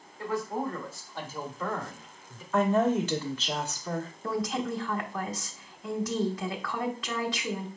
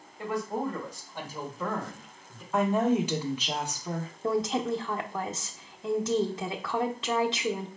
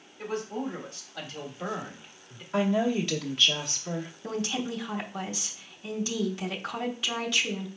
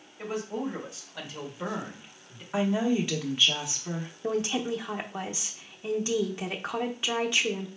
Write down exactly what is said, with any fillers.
It was odorless until burned. I know you didn't, Jasper. How intently hot it was, indeed, that it caught a dry tree on